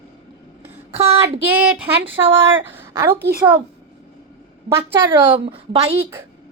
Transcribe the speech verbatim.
খাট, gate, hand shower, আরও কী সব বাচ্চার বাইক,